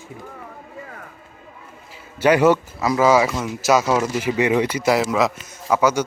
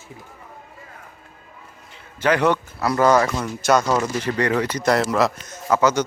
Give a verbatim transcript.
যাই হোক, আমরা এখন চা খাওয়ার উদ্দেশ্যে বের হয়েছি, তাই আমরা আপাতত